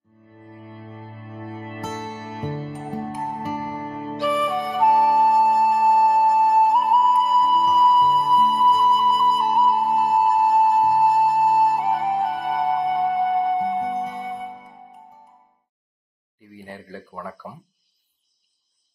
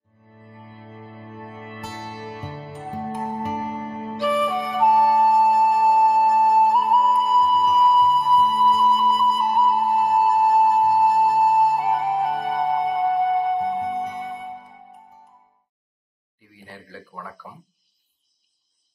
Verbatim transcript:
TV நேயர்களுக்கு வணக்கம்.